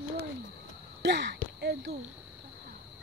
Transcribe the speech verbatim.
running back and go.